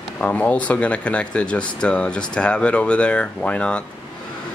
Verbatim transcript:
I'm also gonna connect it just uh, just to have it over there. Why not?